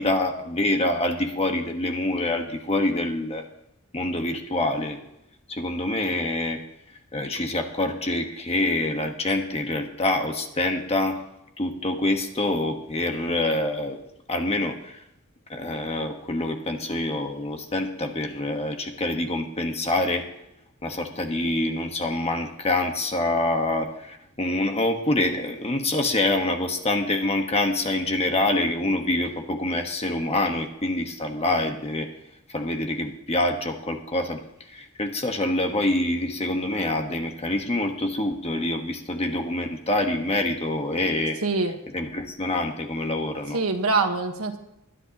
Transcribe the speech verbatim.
vita vera al di fuori delle mura, al di fuori del mondo virtuale, secondo me eh, ci si accorge che la gente in realtà ostenta tutto questo per, eh, almeno eh, quello che penso io, lo ostenta per eh, cercare di compensare una sorta di, non so, mancanza, un- oppure non so se è una costante mancanza in generale che uno vive proprio come essere umano e quindi sta là e deve far vedere che viaggia o qualcosa. Il social poi secondo me ha dei meccanismi molto subdoli, ho visto dei documentari in merito e, Sì, ed è impressionante come lavorano. sì, bravo, nel senso.